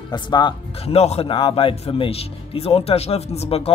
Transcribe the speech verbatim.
Das war Knochenarbeit für mich, diese Unterschriften zu bekommen.